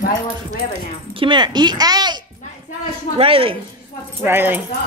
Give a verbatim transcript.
Riley wants to grab it now. Come here. Eat. Hey! Riley. Riley.